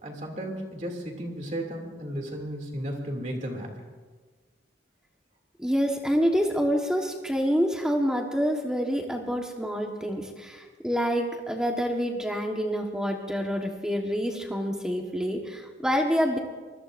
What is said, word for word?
And sometimes just sitting beside them and listening is enough to make them happy. Yes, and it is also strange how mothers worry about small things, like whether we drank enough water or if we reached home safely, while we are busy